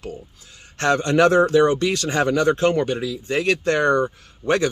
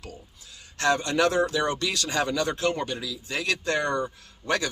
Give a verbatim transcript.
have another, they're obese and have another comorbidity, they get their Wegovy